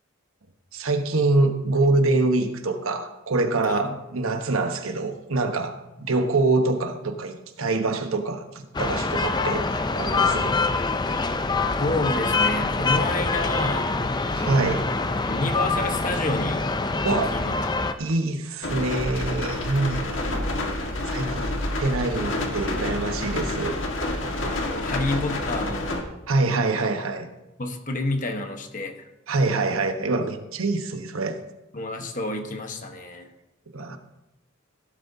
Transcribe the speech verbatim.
最近ゴールデンウィークとか、これから夏なんですけど、なんか旅行とかどっか行きたい場所とか行った場所とかってあります？そうですね、この間、はい。ユニバーサル・スタジオに行きました。いいっすね。うん。最近行ってないので羨ましいです。ハリー・ポッターのはいはいはいはい。コスプレみたいなのして、はいはいはい。うわ、めっちゃいいっすね、それ。友達と行きましたね。うわ